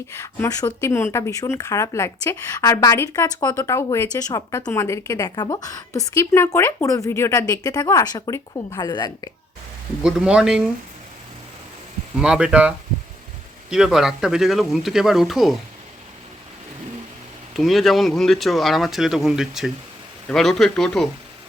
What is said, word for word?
আমার সত্যি মনটা ভীষণ খারাপ লাগছে। আর বাড়ির কাজ কতটাও হয়েছে সবটা তোমাদেরকে দেখাবো, তো স্কিপ না করে পুরো ভিডিওটা দেখতে থাকো, আশা করি খুব ভালো লাগবে। গুড মর্নিং মা বেটা, কী ব্যাপার আটটা বেজে গেল, ঘুম থেকে এবার ওঠো। তুমিও যেমন ঘুম দিচ্ছ আর আমার ছেলে তো ঘুম দিচ্ছেই, এবার ওঠো, একটু ওঠো।